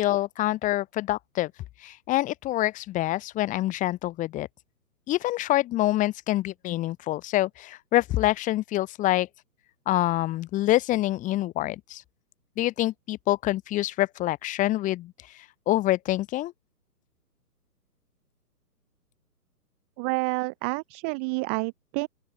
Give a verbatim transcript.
feel counterproductive, and it works best when I'm gentle with it. Even short moments can be meaningful. So reflection feels like um, listening inwards. Do you think people confuse reflection with overthinking? Well, actually, I think